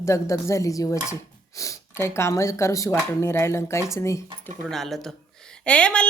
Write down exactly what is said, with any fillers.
दगदग झाली जीवाची, काही कामं करूशी वाटून नाही राहिलं, काहीच नाही तिकडून आलं तर. ए मला